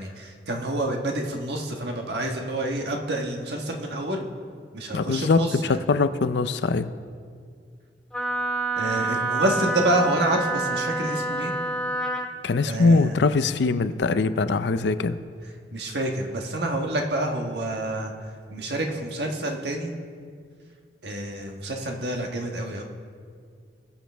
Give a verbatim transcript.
كان هو بادئ في النص، فانا ببقى عايز اللي هو ايه ابدا المسلسل من اوله، مش هخش في بالظبط، مش نصه. هتفرج في النص، أيوة. آه الممثل ده بقى هو انا عارفه بس مش فاكر اسمه ايه. كان اسمه آه ترافيس فيمل تقريبا، أو حاجة زي كده. مش فاكر، بس انا هقول لك بقى هو مشارك في مسلسل تاني. آه المسلسل ده لا جامد قوي قوي.